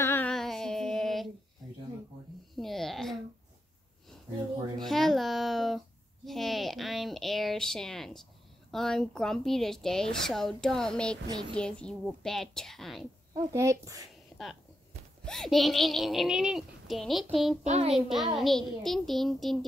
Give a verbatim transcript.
Hi. Are you done recording? Yeah. No. Are you recording right Hello. Now? Hey, I'm Air Sands. I'm grumpy today, so don't make me give you a bad time. Okay. Uh. Ding ding ding ding ding ding ding ding ding ding ding ding ding.